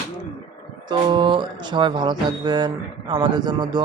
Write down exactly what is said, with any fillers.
তো সবাই ভালো থাকবেন, আমাদের জন্য দোয়া